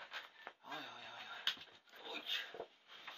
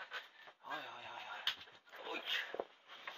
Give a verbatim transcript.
はいはいはいはい。おい。